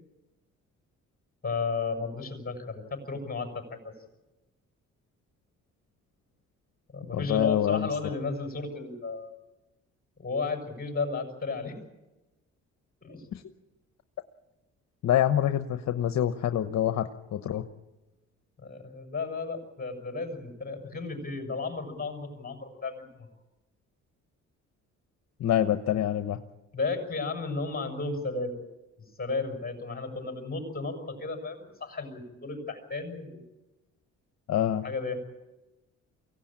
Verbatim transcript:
فما رضيتش اتدخل، خدت ركن وقعدت اضحك بس. مفيش غير والله هو بصراحه الواد ونس. اللي نزل صوره ال... وهو قاعد في الجيش ده اللي قعدت اتريق عليه. لا يا عم، راجل في الخدمة سيبه في حاله والجو حر وتراب. لا لا لا، ده, ده لازم نتريق في خدمه ايه؟ ده العنبر بتاعه انضف من العنبر بتاع مية. لا يبقى التاني عليه بقى. ده يكفي يا عم ان هم عندهم سلالم، السلالم بتاعتهم احنا كنا بننط نطه كده فاهم، صح الدور التحتاني اه. حاجه ده.